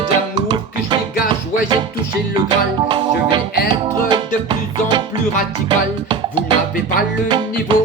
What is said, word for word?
d'amour que je dégage, ouais j'ai touché le Graal. Je vais être de plus en plus radical. Vous n'avez pas le niveau